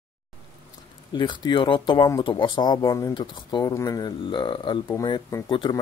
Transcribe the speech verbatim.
الاختيارات طبعا بتبقى صعبة ان انت تختار من الالبومات من كتر ما